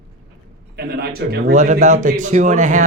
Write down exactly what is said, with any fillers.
And then I took everything. What about the two and a half